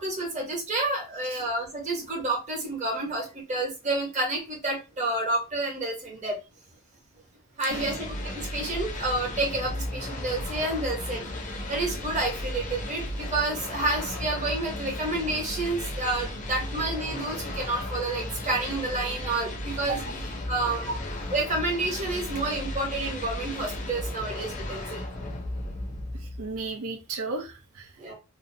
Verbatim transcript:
Doctors will suggest a, uh, suggest good doctors in government hospitals. They will connect with that uh, doctor and they'll send them. Hi, we are sent to this patient. Uh, take care of this patient. They'll say and they'll send. That is good. I feel a little bit because as we are going with recommendations, uh, that many rules we cannot follow, like standing in the line or because um, recommendation is more important in government hospitals nowadays. I can say. Maybe true. Yeah.